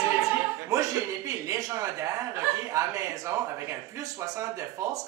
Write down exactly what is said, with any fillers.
Moi, j'ai une épée légendaire, OK, à la maison, avec un plus soixante de force.